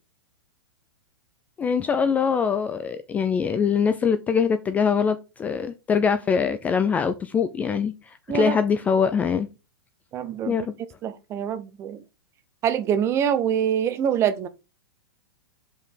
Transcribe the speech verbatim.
يعني ان شاء الله، يعني الناس اللي اتجهت اتجاه غلط آه، ترجع في كلامها او تفوق يعني، يا هتلاقي رب. حد يفوقها يعني. رب يا ربنا رب. يصلح يا رب حال الجميع ويحمي ولادنا.